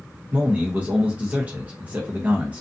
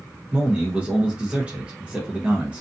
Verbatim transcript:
Molny was almost deserted except for the guards.